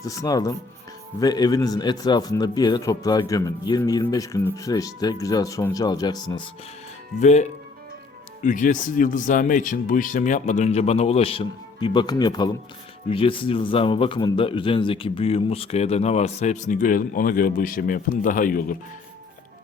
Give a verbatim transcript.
alın ve evinizin etrafında bir yere toprağa gömün. yirmi yirmi beş günlük süreçte güzel sonucu alacaksınız. Ve ücretsiz yıldızlarme için bu işlemi yapmadan önce bana ulaşın. Bir bakım yapalım. Ücretsiz yıldızlarme bakımında üzerinizdeki büyü, muska ya da ne varsa hepsini görelim. Ona göre bu işlemi yapın, daha iyi olur.